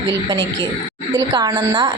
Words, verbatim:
വിൽപ്പനയ്ക്ക്. ഇതിൽ കാണുന്ന